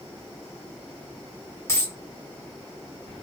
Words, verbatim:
(no speech)